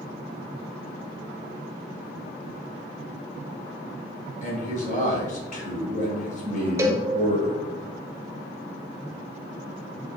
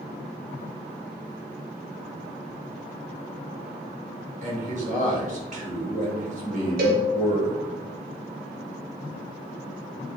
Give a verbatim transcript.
And his eyes, too, and his meaning were